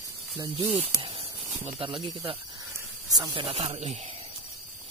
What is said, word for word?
Lanjut, sebentar lagi kita sampai datar. Eh.